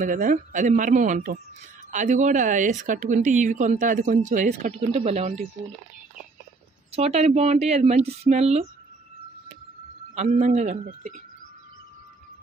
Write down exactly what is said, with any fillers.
కదా, అదే మర్మం అంటాం, అది కూడా వేసి కట్టుకుంటే ఇవి కొంత అది కొంచెం వేసి కట్టుకుంటే భలే ఉంటాయి పూలు. చూడటానికి బాగుంటాయి, అది మంచి స్మెల్, అందంగా కనబడతాయి.